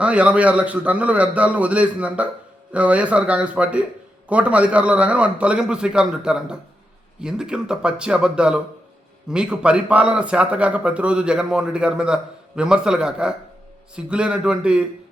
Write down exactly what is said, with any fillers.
ఎనభై ఆరు లక్షల టన్నుల వ్యర్థాలను వదిలేసిందంట వైఎస్ఆర్ కాంగ్రెస్ పార్టీ. కూటమి అధికారంలో రాగానే వాటిని తొలగింపు శ్రీకారం చుట్టారంట. ఎందుకు ఇంత పచ్చి అబద్ధాలు? మీకు పరిపాలన శాతగాక ప్రతిరోజు జగన్మోహన్ రెడ్డి గారి మీద విమర్శలు కాక సిగ్గులేనటువంటి